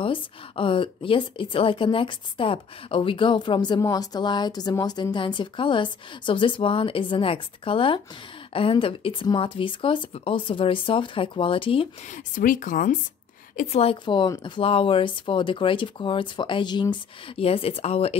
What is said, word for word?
Uh, yes, it's like a next step. Uh, we go from the most light to the most intensive colors. So this one is the next color, and it's matte viscose, also very soft, high quality. Three cons. It's like for flowers, for decorative cords, for edgings. Yes, it's our